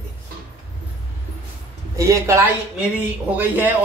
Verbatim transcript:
ये कढ़ाई मेरी हो गई है।